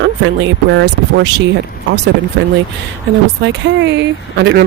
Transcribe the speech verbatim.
unfriendly, whereas before she had also been friendly. And I was like, hey, I didn't